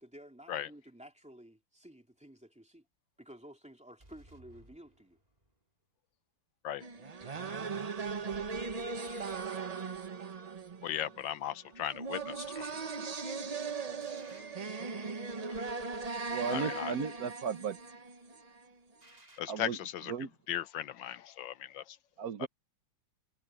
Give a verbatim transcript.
that they are not right. going to naturally see the things that you see, because those things are spiritually revealed to you. Right. Well, yeah, but I'm also trying to witness to it. Well, I, I mean, I, I mean, that's what, but... As Texas is a dear friend of mine, so, I mean, that's... I was